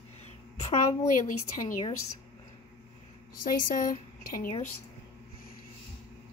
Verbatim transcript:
probably at least ten years. Say so, ten years.